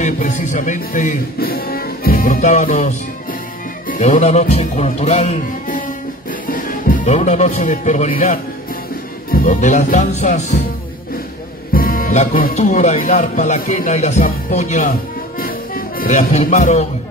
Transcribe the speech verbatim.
Precisamente disfrutábamos de una noche cultural, de una noche de perversidad, donde las danzas, la cultura, el arpa, la quena y la zampoña reafirmaron